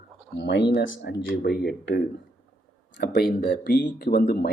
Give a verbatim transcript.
Minus அஞ்சு by எட்டு. அப்போ இந்த பிக்கு வந்து